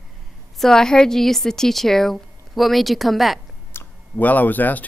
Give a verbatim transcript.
So I heard you used to teach here. What made you come back? Well, I was asked